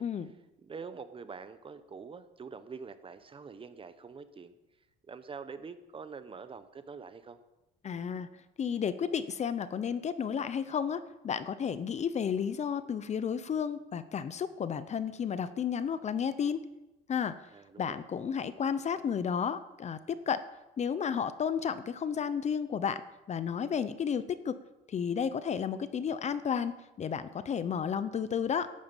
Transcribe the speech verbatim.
Ừm, Nếu một người bạn có cũ á, chủ động liên lạc lại sau thời gian dài không nói chuyện, làm sao để biết có nên mở lòng kết nối lại hay không? à, thì để quyết định xem là có nên kết nối lại hay không á, bạn có thể nghĩ về lý do từ phía đối phương và cảm xúc của bản thân khi mà đọc tin nhắn hoặc là nghe tin. Ha, À, đúng bạn rồi. cũng hãy quan sát người đó, à, tiếp cận, nếu mà họ tôn trọng cái không gian riêng của bạn và nói về những cái điều tích cực thì đây có thể là một cái tín hiệu an toàn để bạn có thể mở lòng từ từ đó.